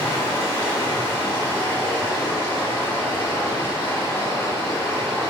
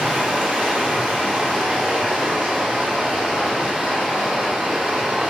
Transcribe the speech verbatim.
(no speech)